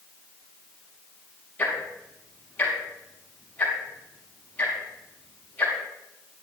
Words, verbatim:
(no speech)